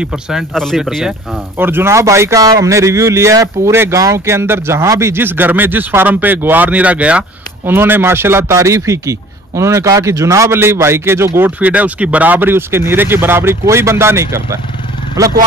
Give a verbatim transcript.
Percent पलकटी है। और जुनाब भाई का हमने रिव्यू लिया है पूरे गांव के अंदर, जहां भी जिस घर में जिस फार्म पे ग्वारनीरा गया उन्होंने माशाल्लाह तारीफ ही की। उन्होंने कहा कि जुनाब अली भाई के जो गोट फीड है उसकी बराबरी, उसके नीरे की बराबरी कोई बंदा नहीं करता है। मतलब